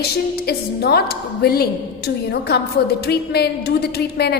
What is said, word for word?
patient is not willing to, you know, come for the treatment, do the treatment and